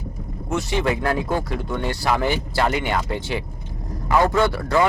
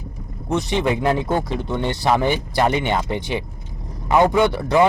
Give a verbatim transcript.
કૃષિ વૈજ્ઞાનિકો ખેડૂતોને સામે ચાલીને આપે છે। આ ઉપરાંત ડ્રોન